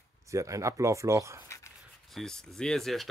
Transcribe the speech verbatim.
Sie hat ein Ablaufloch. Sie ist sehr, sehr stark.